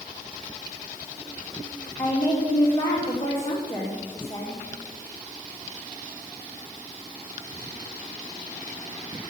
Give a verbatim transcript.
I'm making you laugh before something, he said.